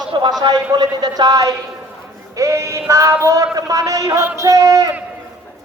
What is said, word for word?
ভাষায় বলে দিতে চাই, এই না ভোট মানেই হচ্ছে